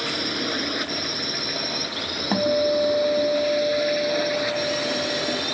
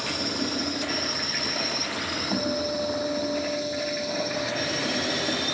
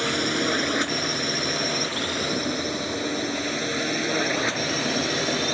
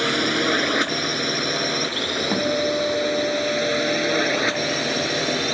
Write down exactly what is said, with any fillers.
(no speech)